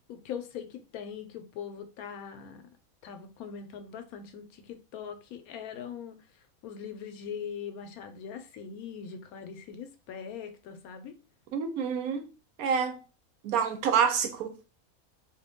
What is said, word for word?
O que eu sei que tem, que o povo tá, tava comentando bastante no TikTok, eram os livros de Machado de Assis, de Clarice Lispector, sabe? Uhum. É, dá um clássico.